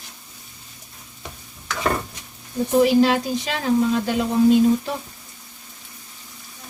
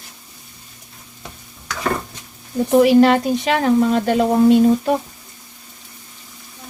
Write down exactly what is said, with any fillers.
Lutuin natin siya ng mga dalawang minuto.